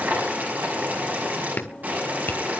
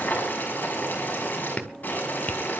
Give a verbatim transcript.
(no speech)